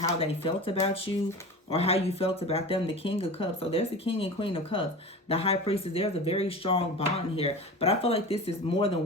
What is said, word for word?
how they felt about you or how you felt about them. The King of Cups. So there's the King and Queen of Cups. The High Priestess. There's a very strong bond here. But I feel like this is more than